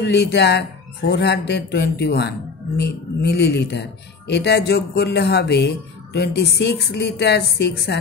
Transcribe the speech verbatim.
litre four hundred twenty one millilitre, এটা যোগ করলে হবে টোয়েন্টি সিক্স লিটার সিক্স